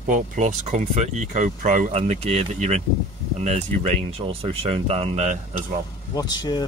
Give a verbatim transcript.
Sport Plus, Comfort, Eco Pro and the gear that you're in. And there's your range also shown down there as well. What's your